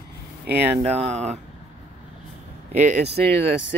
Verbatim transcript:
And uh, it, as soon as I